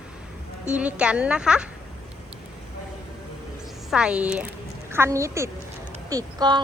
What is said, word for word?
อีลิแกนนะคะใส่คันนี้ติดติดกล้อง